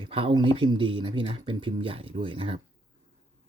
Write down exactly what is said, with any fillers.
พระองค์นี้พิมพ์ดีนะพี่นะเป็นพิมพ์ใหญ่ด้วยนะครับ